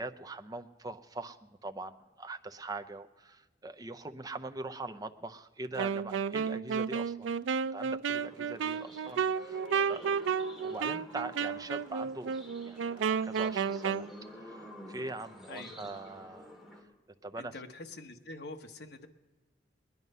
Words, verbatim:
وحمام ف فخم طبعًا أحدث حاجة و أ يخرج من الحمام يروح على المطبخ، إيه ده يا جماعة إيه الأجهزة دي أصلًا؟ أنت عندك كل الأجهزة دي أصلًا؟ ف وبعدين أنت ع يعني شاب عنده يعني كذا وعشرين سَنة في إيه يا عم؟ ف أيوه. طَب أنا أنت ف بتحس إن إزاي هو في السِن ده